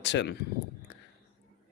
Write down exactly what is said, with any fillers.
আছেন